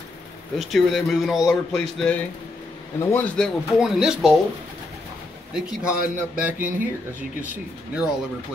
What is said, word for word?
Those two are there moving all over the place today. And the ones that were born in this bowl, they keep hiding up back in here, as you can see. They're all over the place.